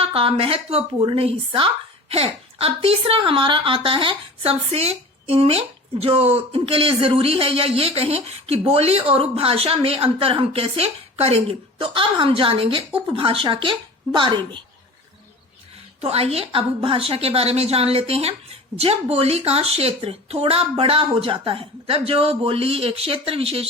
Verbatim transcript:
का महत्वपूर्ण हिस्सा है। अब तीसरा हमारा आता है सबसे इनमें जो इनके लिए जरूरी है, या ये कहें कि बोली और उपभाषा में अंतर हम कैसे करेंगे। तो अब हम जानेंगे उपभाषा के बारे में। तो आइए अब उपभाषा के बारे में जान लेते हैं। जब बोली का क्षेत्र थोड़ा बड़ा हो जाता है, मतलब जो बोली एक क्षेत्र विशेष